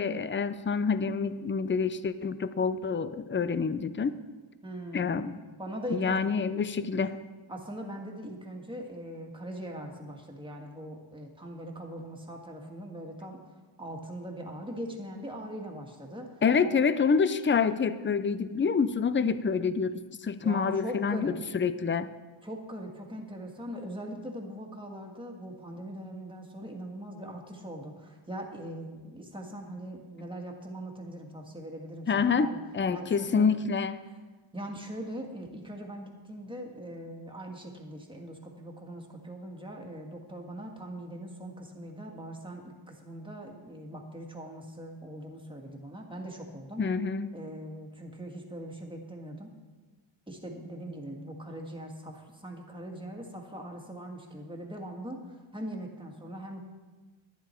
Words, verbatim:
en son hani midede işte mikrop olduğu öğrenildi dün. Hmm. Ee, Bana da yani bu şekilde. Aslında bende de ilk önce e, karaciğer ağrısı başladı. Yani bu e, tam böyle kaburgamın sağ tarafının böyle tam altında bir ağrı, geçmeyen bir ağrıyla başladı. Evet evet, onun da şikayeti hep böyleydi, biliyor musun? O da hep öyle diyordu. Sırtım yani ağrıyor falan garip. diyordu sürekli. Çok garip, çok enteresan. Özellikle de bu vakalarda bu pandemi döneminden sonra inanılmaz bir artış oldu. Ya e, istersen hani neler yaptığımı anlatabilirim, tavsiye verebilirim. Hı hı, e, kesinlikle. Yani şöyle, ilk önce ben gittiğimde e, aynı şekilde işte endoskopi ve kolonoskopi olunca e, doktor bana tam midenin son kısmıyla bağırsağın ilk kısmında e, bakteri çoğalması olduğunu söyledi bana. Ben de şok oldum. Hı hı. E, çünkü hiç böyle bir şey beklemiyordum. İşte dediğim gibi bu karaciğer, safra, sanki karaciğerde safra ağrısı varmış gibi böyle devamlı hem yemekten sonra hem